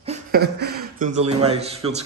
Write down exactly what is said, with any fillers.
Temos ali mais filtros